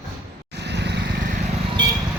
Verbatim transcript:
(no speech)